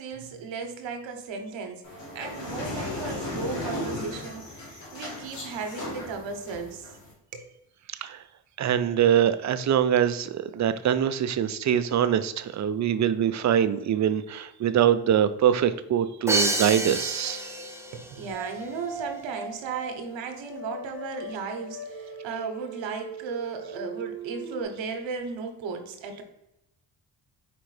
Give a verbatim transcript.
feels less like a sentence and more like a slow conversation we keep having with ourselves. And uh, as long as that conversation stays honest, uh, we will be fine even without the perfect quote to guide us. Yeah, you know, sometimes I imagine what our lives uh, would like uh, uh, would if uh, there were no codes at